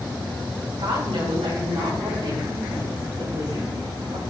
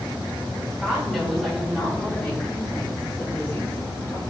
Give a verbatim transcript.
God knows I do not want to make you so busy.